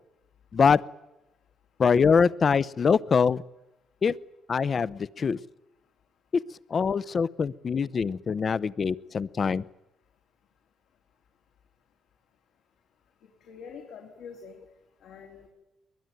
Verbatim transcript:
but prioritize local if I have the choose. It's also confusing to navigate sometimes. It really confusing and